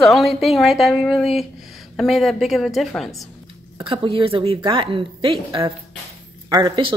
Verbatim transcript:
The only thing, right, that we really that made that big of a difference. A couple years that we've gotten fake, uh, artificial